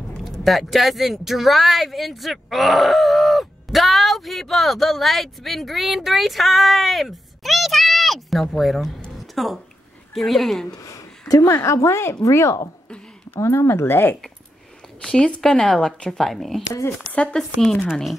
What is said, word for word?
that doesn't drive into... Ugh. Go, people! The light's been green three times! Three times! No puedo. Oh, give me your hand. Do my... I want it real. I want it on my leg. She's gonna electrify me. What is it? Set the scene, honey.